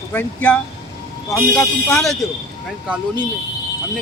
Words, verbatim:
तो कहीं क्या, तो हमने कहा तुम कहाँ रहते हो? कहीं कॉलोनी में। हमने